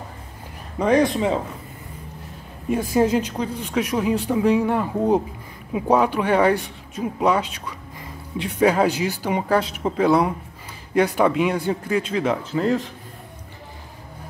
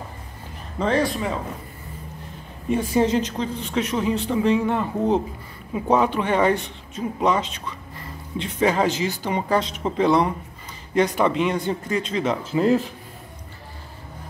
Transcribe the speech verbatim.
Não é isso, Mel? E assim a gente cuida dos cachorrinhos também na rua, com quatro reais de um plástico de ferragista, uma caixa de papelão e as tabinhas e criatividade, não é isso?